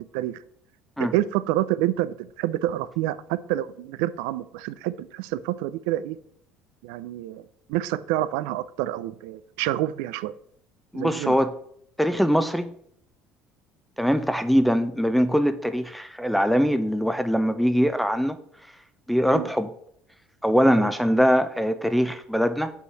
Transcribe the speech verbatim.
التاريخ. ايه الفترات اللي انت بتحب تقرا فيها حتى لو من غير تعمق، بس بتحب تحس الفتره دي كده ايه يعني نفسك تعرف عنها اكتر او بشغوف بيها شويه؟ بص، هو التاريخ المصري تمام تحديدا ما بين كل التاريخ العالمي اللي الواحد لما بيجي يقرا عنه بيقرا بحب. اولا عشان ده تاريخ بلدنا،